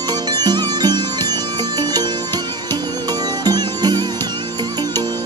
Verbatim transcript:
(no speech)